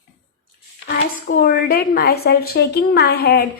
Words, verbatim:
I scolded myself, shaking my head.